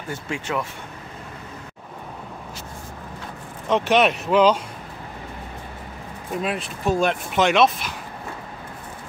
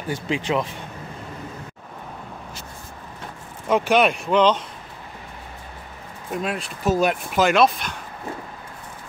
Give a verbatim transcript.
this bitch off. Okay, well, we managed to pull that plate off.